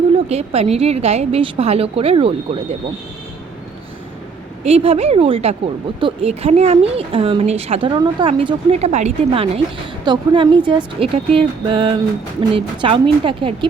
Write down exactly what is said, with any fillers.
এগুলোকে পনিরের গায়ে বেশ ভালো করে রোল করে দেব। এইভাবে রোলটা করব। তো এখানে আমি মানে সাধারণত আমি যখন এটা বাড়িতে বানাই তখন আমি জাস্ট এটাকে মানে চাউমিনটাকে আর কি